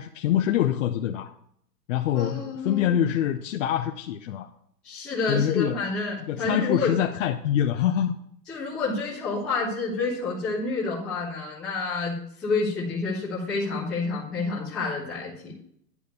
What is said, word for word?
屏幕是六十赫兹对吧？然后分辨率是七百二十 P 是吧？是的，是的，反正这个参数实在太低了。就如果追求画质、追求帧率的话呢，那 Switch 的确是个非常非常非常差的载体。